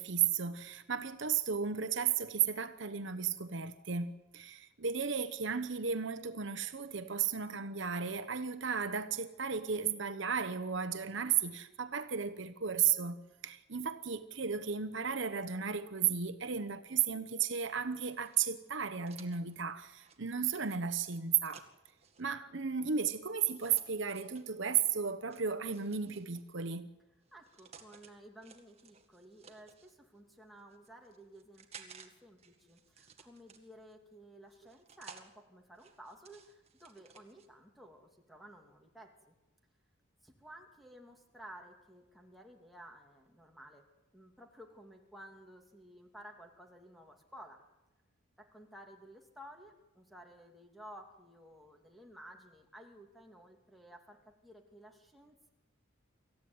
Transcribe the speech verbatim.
fisso, ma piuttosto un processo che si adatta alle nuove scoperte. Vedere che anche idee molto conosciute possono cambiare aiuta ad accettare che sbagliare o aggiornarsi fa parte del percorso. Infatti credo che imparare a ragionare così renda più semplice anche accettare altre novità, non solo nella scienza. Ma mm, invece come si può spiegare tutto questo proprio ai bambini più piccoli? Ecco, con i bambini piccoli eh, spesso funziona usare degli esempi semplici, come dire che la scienza è un po' come fare un puzzle dove ogni tanto si trovano nuovi pezzi. Si può anche mostrare che cambiare idea è normale, mm, proprio come quando si impara qualcosa di nuovo a scuola. Raccontare delle storie, usare dei giochi o delle immagini aiuta inoltre a far capire che la scienza